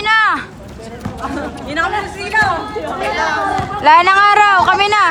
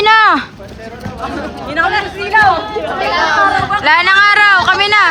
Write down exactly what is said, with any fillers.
Na! Hindi na kami nasilaw! Wala nang araw, kami na!